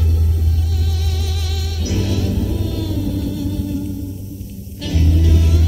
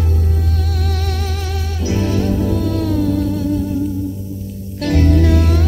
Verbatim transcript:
(no speech)